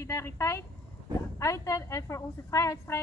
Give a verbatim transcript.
Solidariteit uiten en voor onze vrijheidsstrijd